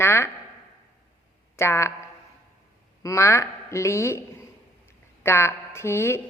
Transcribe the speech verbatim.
นะจะมะลิกะทิ